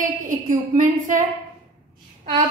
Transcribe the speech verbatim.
एक इक्विपमेंट्स है, आप